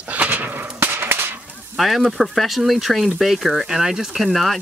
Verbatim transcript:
I am a professionally trained baker and I just cannot